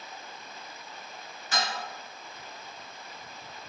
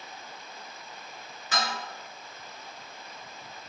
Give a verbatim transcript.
(no speech)